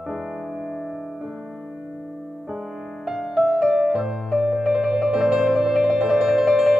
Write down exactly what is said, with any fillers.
(no speech)